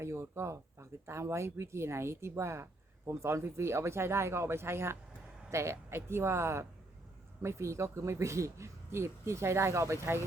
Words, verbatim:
ประโยชน์ก็ฝากติดตามไว้วิธีไหนที่ว่าผมสอนฟรีๆเอาไปใช้ได้ก็เอาไปใช้ฮะแต่ไอ้ที่ว่าไม่ฟรีก็คือไม่ฟรีที่ที่ใช้ได้ก็เอาไปใช้